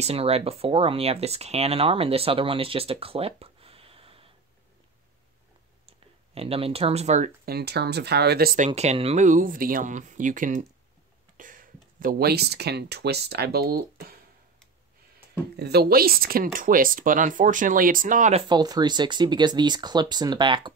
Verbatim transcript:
in red before. Um, you have this cannon arm, and this other one is just a clip. And um, in terms of our, in terms of how this thing can move, the um, you can, the waist can twist. I believe the waist can twist, but unfortunately, it's not a full three sixty because these clips in the back